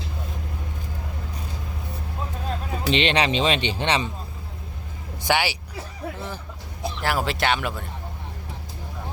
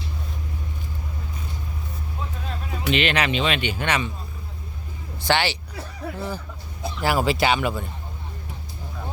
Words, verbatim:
นี่น้ำนี่ว่ามันดิน้ำใส่ย่างออกไปจามเราปะเนี่ย